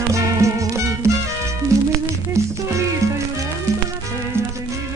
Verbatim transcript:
amor. No me dejes solita llorando la pena de mi